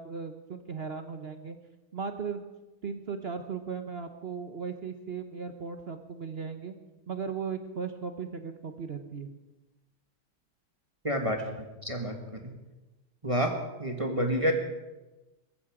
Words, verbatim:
सुन के हैरान हो जाएंगे। मात्र तीन सौ चार सौ रुपये में आपको वैसे ही सेम एयरपोर्ट्स आपको मिल जाएंगे, मगर वो एक फर्स्ट कॉपी सेकंड कॉपी रहती है। क्या बात है, क्या बात करें। वाह, ये तो बढ़िया